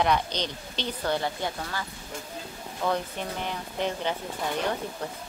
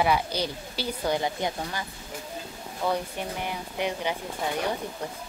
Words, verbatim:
para el piso de la tía Tomás. Hoy sí me ustedes, gracias a Dios, y pues